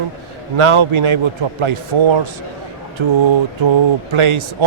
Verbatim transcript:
Now being able to apply force, to, to place